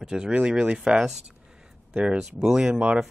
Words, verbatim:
which is really, really fast. There's Boolean modifiers.